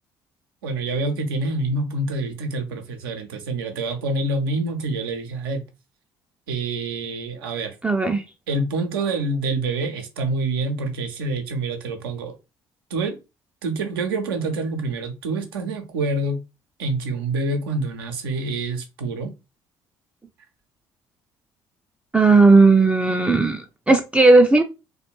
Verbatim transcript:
Bueno, ya veo que tienes el mismo punto de vista que el profesor, entonces mira, te voy a poner lo mismo que yo le dije a él. Eh, a ver, A ver, el punto del, del bebé está muy bien porque es que de hecho, mira, te lo pongo. Tú, e- tú quiero- yo quiero preguntarte algo primero. ¿Tú estás de acuerdo en que un bebé cuando nace es puro? am, es que definitivamente